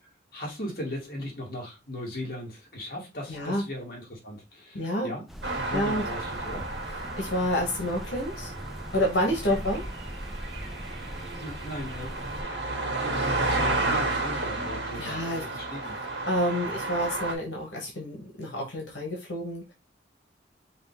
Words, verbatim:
Hast du es denn letztendlich noch nach Neuseeland geschafft? Das das Ja. wäre mal interessant. Ja, Ja? Wo ja. genau warst du dort? Ich war erst in Auckland. Oder wann ich dort war? N nein, äh, wie warst du dort angekommen? Weil dort sind ja Ja, sehr viele Städte. ähm, ich war erst mal in Auck also, ich bin nach Auckland reingeflogen